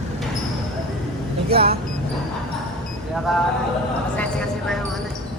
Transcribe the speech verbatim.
Thank you ah. Kaya ka, kasi kasi pa yung ano.